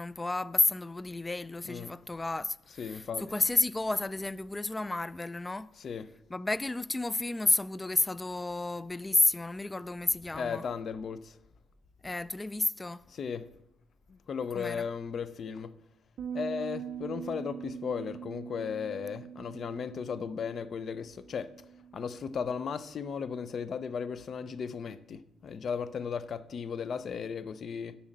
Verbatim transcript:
un po' abbassando proprio di livello, se ci hai Mm. fatto caso. Sì, Su infatti. qualsiasi cosa, ad esempio, pure sulla Marvel, no? Sì. Vabbè che l'ultimo film ho saputo che è stato bellissimo, non mi ricordo come si Eh, chiama. Thunderbolts. Eh, tu l'hai visto? Sì, quello pure è Com'era? un bel film. E per non fare troppi spoiler, comunque hanno finalmente usato bene quelle che so, cioè hanno sfruttato al massimo le potenzialità dei vari personaggi dei fumetti, eh, già partendo dal cattivo della serie, così